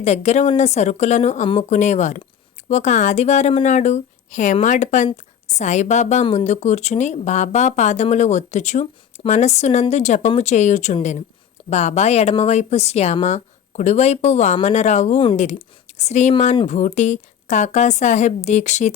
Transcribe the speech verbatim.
దగ్గర ఉన్న సరుకులను అమ్ముకునేవారు. ఒక ఆదివారం నాడు హేమాడ్ పంత్ సాయిబాబా ముందు కూర్చుని బాబా పాదములు ఒత్తుచు మనస్సునందు జపము చేయుచుండెను. బాబా ఎడమవైపు శ్యామ, కుడివైపు వామనరావు ఉండిరి. శ్రీమాన్ భూటి, కాకాసాహెబ్ దీక్షిత్